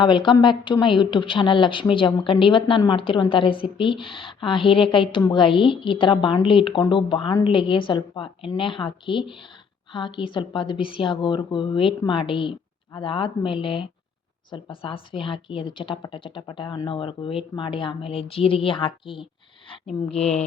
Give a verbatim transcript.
Welcome back to my YouTube channel Lakshmi Jamkhandi. ಇವತ್ತು ನಾನು ಮಾಡ್ತಿರುವಂಥ recipe ಹೀರೆಕಾಯಿ ತುಂಬಗಾಯಿ. ಈ ಥರ ಬಾಣಲಿ ಇಟ್ಕೊಂಡು ಬಾಣಲಿಗೆ ಸ್ವಲ್ಪ ಎಣ್ಣೆ ಹಾಕಿ ಹಾಕಿ ಸ್ವಲ್ಪ ಅದು ಬಿಸಿ ಆಗೋವರೆಗೂ ವೇಟ್ ಮಾಡಿ, ಅದಾದಮೇಲೆ ಸ್ವಲ್ಪ ಸಾಸಿವೆ ಹಾಕಿ ಅದು ಚಟಪಟ ಚಟಪಟ ಅನ್ನೋವರೆಗೂ ವೇಟ್ ಮಾಡಿ, ಆಮೇಲೆ ಜೀರಿಗೆ ಹಾಕಿ ನಿಮಗೆ